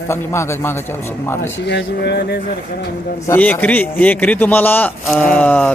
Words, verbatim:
चांगली महागाची महागाची औषध मारली. एकरी एकरी तुम्हाला